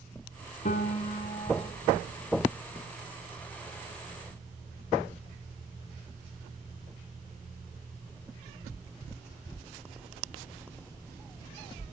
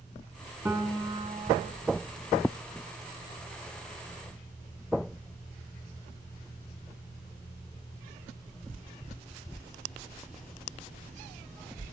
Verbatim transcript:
(no speech)